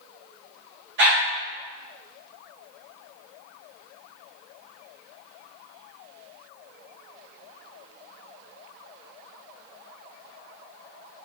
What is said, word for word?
(no speech)